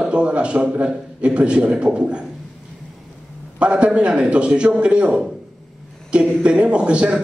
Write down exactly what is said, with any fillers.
a todas las otras expresiones populares. Para terminar entonces, yo creo que tenemos que ser